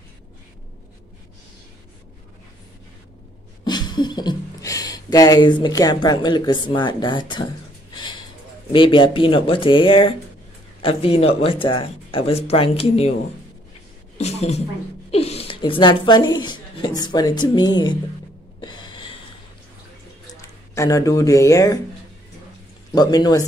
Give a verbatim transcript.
Guys, me can't prank my little smart daughter. Baby, a peanut butter here. A peanut butter. I was pranking you. It's not funny. It's funny to me. And I do the here. But me know